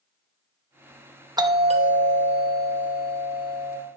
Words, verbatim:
(no speech)